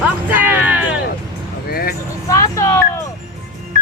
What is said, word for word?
Axel! Okay. Sato!